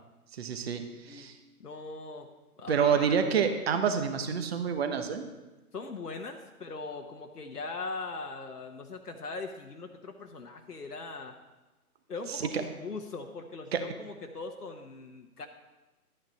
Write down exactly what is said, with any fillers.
Sí, sí, sí. No, Pero ah, diría que ambas animaciones son muy buenas, ¿eh? son buenas, pero como que ya no se alcanzaba a distinguir uno que otro personaje. Era, era un Sí, poco ca- confuso porque los hicieron ca- como que todos con cara.